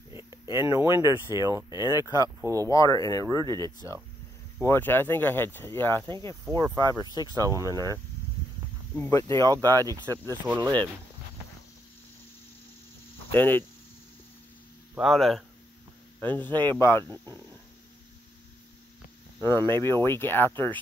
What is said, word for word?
in the windowsill in a cup full of water, and it rooted itself. Which I think I had, yeah, I think I had four or five or six of them in there. But they all died except this one lived. And it, about a, I'd say about, uh, maybe a week after